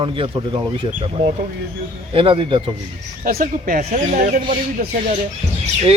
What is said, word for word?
ਆਉਣਗੇ ਤੁਹਾਡੇ ਨਾਲ ਵੀ ਸ਼ੇਅਰ ਕਰਨਾ। ਮੌਤ ਹੋ ਗਈ ਜੀ ਇਹਨਾਂ ਦੀ, ਡੈਥ ਹੋ ਗਈ ਜੀ। ਐਸਾ ਕੋਈ ਪੈਸੇ ਦੇ ਲੈਣ ਦੇਣ ਬਾਰੇ ਵੀ ਦੱਸਿਆ ਜਾ ਰਿਹਾ?